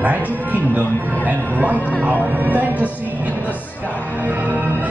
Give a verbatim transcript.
Magic Kingdom and light our fantasy in the sky.